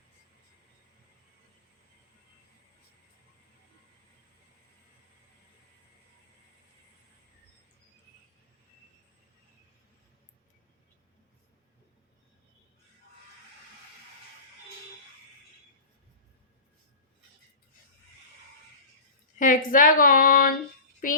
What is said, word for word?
Hexagon.